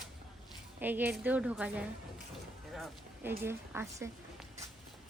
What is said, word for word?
এই গেট দিয়েও ঢোকা যায়। এই যে আসছে